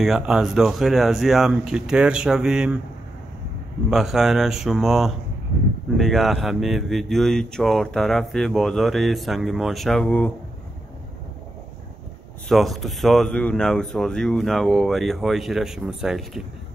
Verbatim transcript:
از داخل ازی هم که تیر شویم. بخیر شما دیگه همه ویدیوی چهار طرف بازار سنگ ماشه و ساخت و ساز و نوسازی و نوآوری هایش را شما سیل کنید.